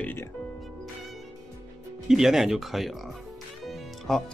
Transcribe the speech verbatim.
一点，一点点就可以了。好。